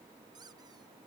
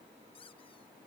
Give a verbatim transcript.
(no speech)